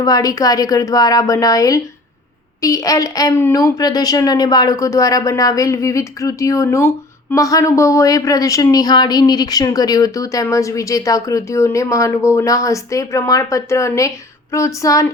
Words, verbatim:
આંગણવાડી કાર્યકર દ્વારા બનાવેલ ટીએલએમનું પ્રદર્શન અને બાળકો દ્વારા બનાવેલ વિવિધ કૃતિઓનું મહાનુભાવોએ પ્રદર્શન નિહાળી નિરીક્ષણ કર્યું હતું તેમજ વિજેતા કૃતિઓને મહાનુભાવોના હસ્તે પ્રમાણપત્ર અને પ્રોત્સાહન